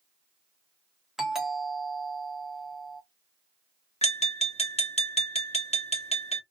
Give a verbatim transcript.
(no speech)